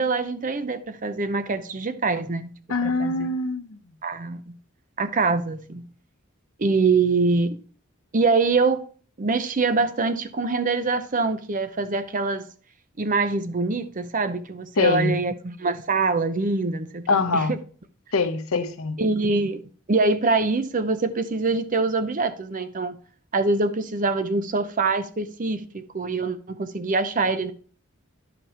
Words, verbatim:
modelagem três D para fazer maquetes digitais, né? Tipo, para ah. fazer a, a casa, assim. E, e aí eu mexia bastante com renderização, que é fazer aquelas imagens bonitas, sabe? Que você Sim. olha e é uma sala linda, não sei o quê. Uhum. Sei, sei, sim. E, e aí, para isso, você precisa de ter os objetos, né? Então, às vezes eu precisava de um sofá específico e eu não conseguia achar ele